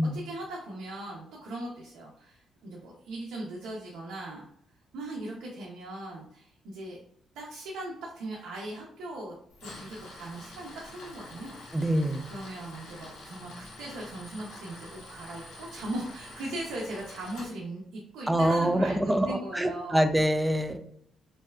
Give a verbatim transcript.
어떻게 하다 보면 또 그런 것도 있어요. 이제 뭐 일이 좀 늦어지거나 막 이렇게 되면 이제 딱 시간 딱 되면 아이 학교 데리고 가는 시간이 딱 생기거든요. 네. 그러면 이제 막 정말 그때서야 정신없이 이제 옷 갈아입고 잠옷 그제서야 제가 잠옷을 입 입고 있다라는 걸 알게 어. 되는 거예요. 아 네.